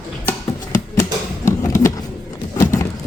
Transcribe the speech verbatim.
(no speech)